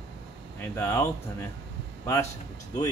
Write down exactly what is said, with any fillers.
ainda alta, né? Baixa, vinte e dois.